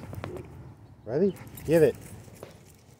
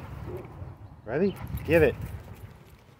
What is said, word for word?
Ready? Give it.